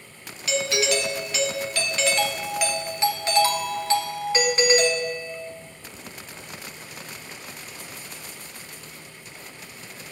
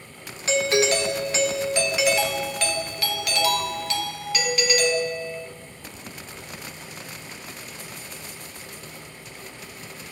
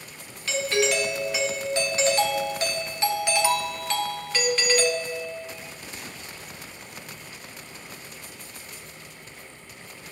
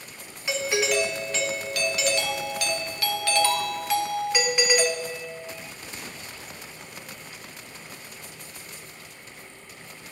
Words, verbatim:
(no speech)